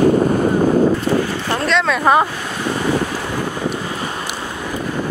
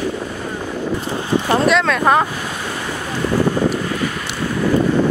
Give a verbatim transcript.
咁嘅咪嚇。